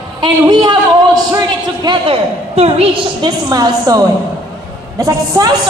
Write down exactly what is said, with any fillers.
And we have all journeyed together to reach this milestone. The success